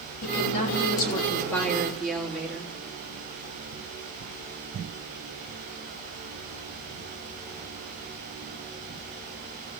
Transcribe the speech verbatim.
Nothing was working fire at the elevator.